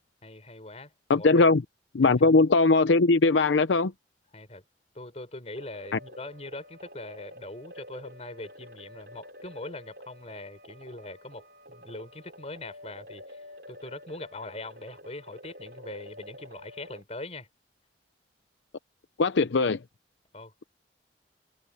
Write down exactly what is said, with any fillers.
Hay hay quá. Hấp dẫn không? Bạn có muốn tò mò thêm gì về vàng nữa không? Hay thật. Tôi tôi tôi nghĩ là như đó như đó kiến thức là đủ cho tôi hôm nay về chiêm nghiệm rồi. Một cứ mỗi lần gặp ông là kiểu như là có một lượng kiến thức mới nạp vào thì tôi tôi rất muốn gặp ông lại ông để hỏi hỏi tiếp những về về những kim loại khác lần tới nha. Quá tuyệt vời. Oh.